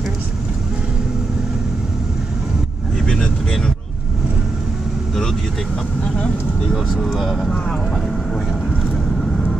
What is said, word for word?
Even at Tucano Road, the road you take up, uh-huh. they also uh, wow. going up.